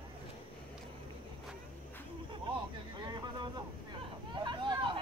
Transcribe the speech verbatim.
Oh, oke oke. Oke, masuk masuk.